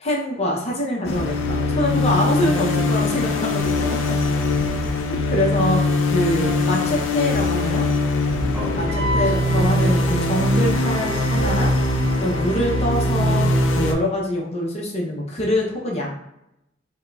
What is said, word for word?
펜과 사진을 가져오겠다. 저는 아무 소용이 없을 거라고 생각하거든요. 그래서 그 마체테라고 하나요? 어, 마체테라고 하는 그 정글 칼 하나랑 물을 떠서 여러 가지 용도로 쓸 수 있는 뭐 그릇 혹은 양